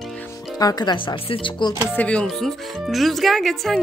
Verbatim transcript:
Arkadaşlar siz çikolata seviyor musunuz? Rüzgar geçen